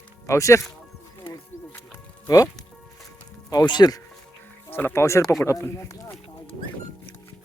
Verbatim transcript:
पावशेर हो पावशेर. चला पावशेर पकडू आपण.